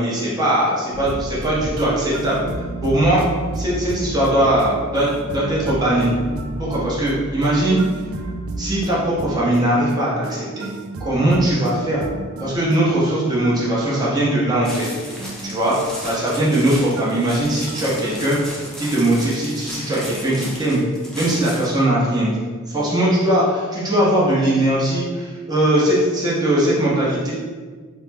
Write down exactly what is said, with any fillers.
C'est pas, c'est pas, c'est pas du tout acceptable. Pour moi, cette, cette histoire doit, doit, doit être bannie. Pourquoi? Parce que, imagine, si ta propre famille n'arrive pas à t'accepter, comment tu vas faire? Parce que notre source de motivation, ça vient de là en fait. Tu vois, ça, ça vient de notre famille. Imagine si tu as quelqu'un qui te motive, si, si tu as quelqu'un qui t'aime, même si la personne n'a rien. Forcément, tu dois, tu dois avoir de l'énergie, euh, cette, cette, cette mentalité.